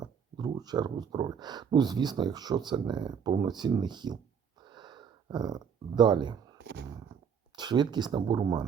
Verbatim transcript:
так, в другу чергу здоров'я. Ну, звісно, якщо це не повноцінний хіл. Далі. Швидкість набору мани.